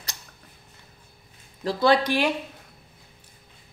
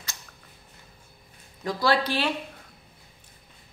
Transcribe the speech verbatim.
Eu tô aqui